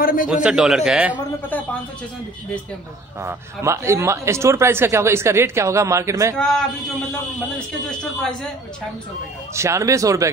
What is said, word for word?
उनसठ डॉलर का है। समर में पता है पाँच सौ छह सौ बेचते हैं हम लोग। हाँ, स्टोर प्राइस का क्या होगा, इसका रेट क्या होगा मार्केट में? अभी जो मतलब मतलब इसके जो स्टोर प्राइस है छियानवे सौ रुपए का छियानवे सौ रुपए